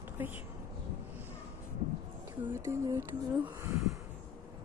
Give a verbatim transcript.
Dulu dulu dulu.